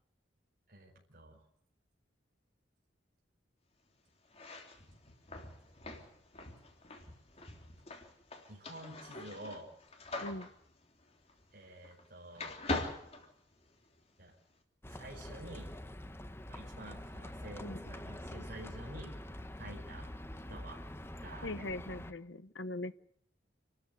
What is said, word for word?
えーっと日本地図を、うん、えーっと最初に一番整理図に書いた言葉。はいはいはいはいはい。あのめ